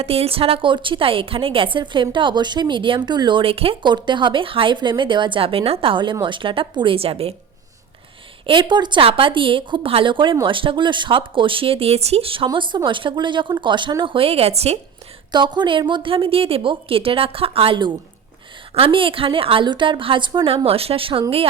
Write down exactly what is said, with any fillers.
তেল ছাড়া করছি, তাই এখানে গ্যাসের ফ্লেমটা অবশ্যই মিডিয়াম টু লো রেখে করতে হবে, হাই ফ্লেমে দেওয়া যাবে না, তাহলে মশলাটা পুড়ে যাবে। এরপর চাপা দিয়ে খুব ভালো করে মশলাগুলো সব কষিয়ে দিয়েছি। সমস্ত মশলাগুলো যখন কষানো হয়ে গেছে তখন এর মধ্যে আমি দিয়ে দেব কেটে রাখা আলু। আমি এখানে আলুটার ভাজবো না, মশলার সঙ্গেই